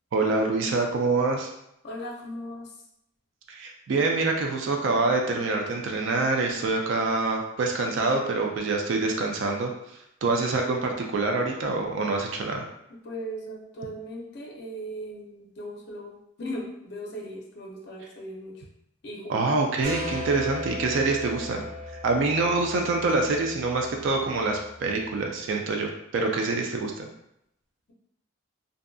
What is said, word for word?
Hola Luisa, ¿cómo vas? Hola, ¿cómo vas? Bien, mira que justo acaba de terminar de entrenar, estoy acá pues cansado, pero pues ya estoy descansando. ¿Tú haces algo en particular ahorita o, o no has hecho nada? Pues actualmente eh, yo solo veo series, que me gusta ver series mucho y jugar. Ah, ok, qué interesante. ¿Y qué series te gustan? A mí no me gustan tanto las series, sino más que todo como las películas, siento yo. ¿Pero qué series te gustan?